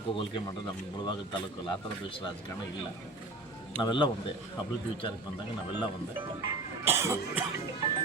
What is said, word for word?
ಹೋಲಿಕೆ ಮಾಡೋದು ನಮ್ಮ ಮುಳಬಾಗಿಲು ತಾಲೂಕಲ್ಲಿ ಆ ಥರ ದ್ವೇಷ ರಾಜಕಾರಣ ಇಲ್ಲ. ನಾವೆಲ್ಲ ಒಂದೇ. ಅಭಿವೃದ್ಧಿ ವಿಚಾರಕ್ಕೆ ಬಂದಾಗ ನಾವೆಲ್ಲ ಒಂದೇ.